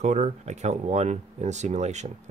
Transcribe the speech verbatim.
coder, I count one in the simulation.